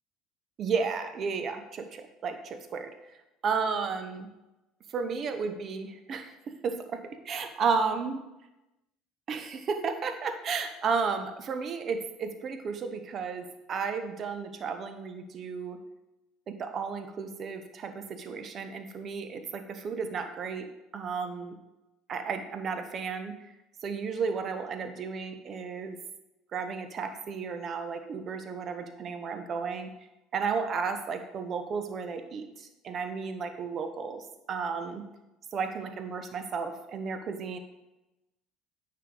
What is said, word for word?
Yeah, yeah, yeah, yeah, Chip Chip, like Chip squared. Um, for me, it would be sorry, um um, for me, it's it's pretty crucial because I've done the traveling where you do, like, the all-inclusive type of situation, and for me, it's like the food is not great, um, I I I'm not a fan, so usually what I will end up doing is grabbing a taxi or now, like, Ubers or whatever, depending on where I'm going, and I will ask, like, the locals where they eat, and I mean, like, locals, um, so I can, like, immerse myself in their cuisine.